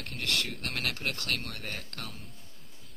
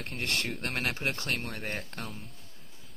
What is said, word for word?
I can just shoot them, and I put a claymore there. Um,